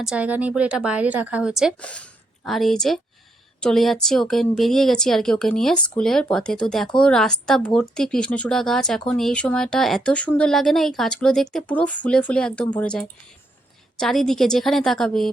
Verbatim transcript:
জায়গা নেই বলে এটা বাইরে রাখা হয়েছে। আর এই যে চলে যাচ্ছি, ওকে বেরিয়ে গেছি আর কি ওকে নিয়ে স্কুলের পথে। তো দেখো রাস্তা ভর্তি কৃষ্ণচূড়া গাছ। এখন এই সময়টা এত সুন্দর লাগে না এই গাছগুলো দেখতে, পুরো ফুলে ফুলে একদম ভরে যায় চারিদিকে, যেখানে তাকাবে